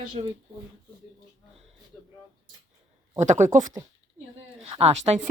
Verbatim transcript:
Живий колір туди можна підібрати. Отакої кофти? Ні, не... А, штанці.